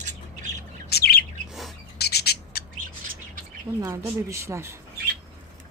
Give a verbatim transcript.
Bunlar da bebişler.